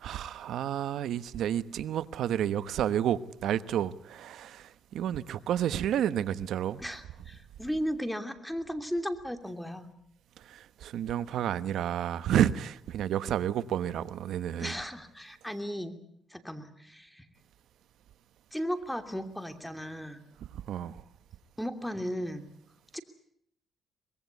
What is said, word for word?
아, 이 진짜 이 찍먹파들의 역사 왜곡 날조 이거는 교과서에 실려된다니까 진짜로. 우리는 그냥 하- 항상 순정파였던 거야. 순정파가 아니라 그냥 역사 왜곡범이라고 너네는. 아니, 잠깐만. 찍먹파, 부먹파가 있잖아. 어. 부먹파는